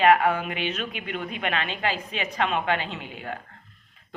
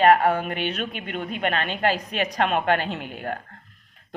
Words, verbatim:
या अंग्रेजों के विरोधी बनाने का इससे अच्छा मौका नहीं मिलेगा।